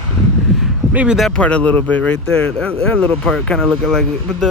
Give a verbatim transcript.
Maybe that part a little bit right there. That, that little part kind of looking like it. But the